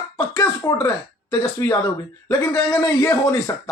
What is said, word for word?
पक्के सपोर्टर हैं तेजस्वी यादव के, लेकिन कहेंगे नहीं ये हो नहीं सकता।